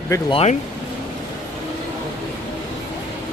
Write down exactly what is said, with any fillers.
Big line?